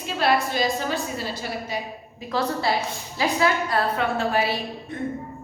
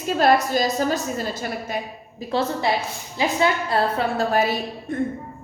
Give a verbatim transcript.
इसके बरक्स जो है समर सीजन अच्छा लगता है। Because of that let's start from the very